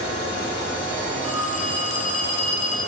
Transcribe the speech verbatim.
(no speech)